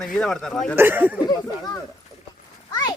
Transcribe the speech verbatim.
మీద పడతారు